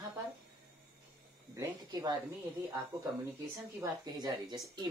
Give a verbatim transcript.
यहाँ पर ब्लैंक के बाद में यदि आपको कम्युनिकेशन की बात कही जा रही है, जैसे